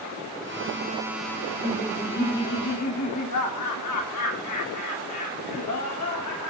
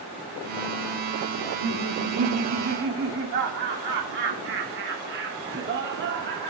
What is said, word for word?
(no speech)